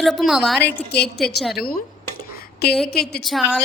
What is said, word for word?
లోపు మా వారైతే కేక్ తెచ్చారు. కేక్ అయితే చాలా